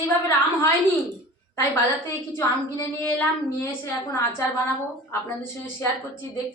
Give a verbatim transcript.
এইভাবে আম হয়নি, তাই বাজার থেকে কিছু আম কিনে নিয়ে এলাম, নিয়ে এসে এখন আচার বানাবো, আপনাদের সঙ্গে শেয়ার করছি। দেখ